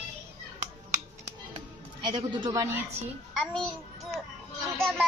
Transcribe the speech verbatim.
এই দেখো দুটো বানিয়েছি আমি।